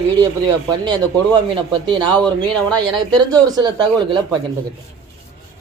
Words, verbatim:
Video பதிவை பண்ணி அந்த கொடுவா மீனை பற்றி நான் ஒரு மீனவனா எனக்கு தெரிஞ்ச ஒரு சில தகவல்களை பகிர்ந்துக்கிட்டேன்.